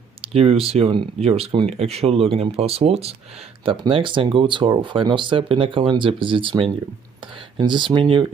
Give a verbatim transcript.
You will see on your screen actual login and passwords. Tap next and go to our final step in account deposits menu. In this menu,